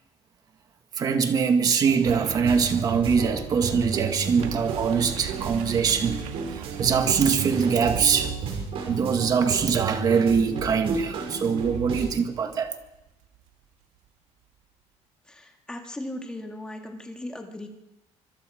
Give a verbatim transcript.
Friends may misread uh, financial boundaries as personal rejection without honest conversation. Assumptions fill the gaps, and those assumptions are rarely kind. So, wh- what do you think about that? Absolutely, you know, I completely agree.